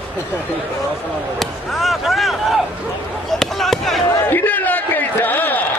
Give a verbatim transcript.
किधर लग गई था?